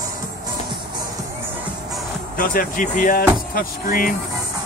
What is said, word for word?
Does have G P S, touchscreen.